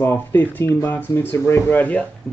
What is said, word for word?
fifteen box mixer break right here.